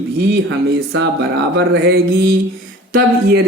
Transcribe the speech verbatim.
भी हमेशा बराबर रहेगी, तब ये